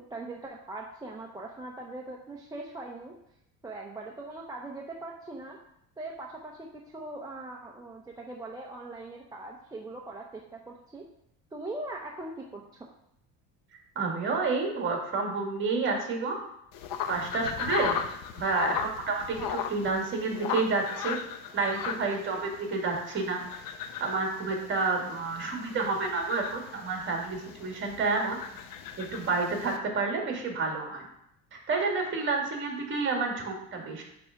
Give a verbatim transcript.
টুকটাক যেটা পারছি, আমার পড়াশোনাটা যেহেতু এখন শেষ হয়নি, তো একবারে তো কোনো কাজে যেতে পারছি না, তো এর পাশাপাশি কিছু আহ উম, যেটাকে বলে অনলাইনের কাজ, সেগুলো করার চেষ্টা করছি। তুমি এখন কি করছো? আমিও এই ওয়ার্ক ফ্রম হোম নিয়েই আছি গো। কাজ টাজ করে বা এখন মোটামুটি কিছু ফ্রিল্যান্সিং এর দিকেই যাচ্ছে, নাইন টু ফাইভ জবের দিকে যাচ্ছি না। আমার খুব একটা আহ, সুবিধা হবে না গো, এখন আমার ফ্যামিলি সিচুয়েশনটা এমন, একটু বাড়িতে থাকতে পারলে বেশি ভালো হয়। তাই জন্য ফ্রিল্যান্সিং এর দিকেই আমার ঝোঁকটা বেশি।